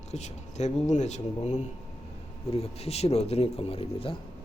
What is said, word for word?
그렇죠. 대부분의 정보는 우리가 피시로 얻으니까 말입니다.